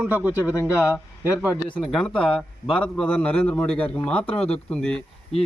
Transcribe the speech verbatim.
లోకి వచ్చే విధంగా ఏర్పాటు చేసిన ఘనత భారత ప్రధాని నరేంద్ర మోడీ గారికి మాత్రమే దక్కుతుంది. ఈ